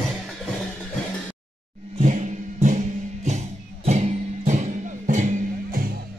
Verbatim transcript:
(no speech)